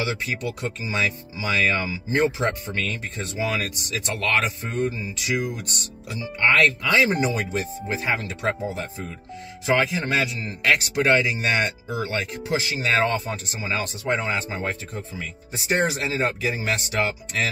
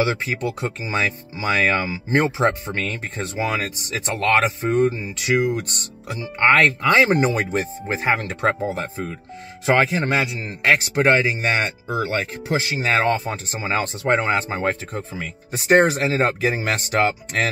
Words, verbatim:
other people cooking my my um, meal prep for me, because one, it's it's a lot of food, and two, it's I I am annoyed with with having to prep all that food. So I can't imagine expediting that or like pushing that off onto someone else. That's why I don't ask my wife to cook for me. The stairs ended up getting messed up, and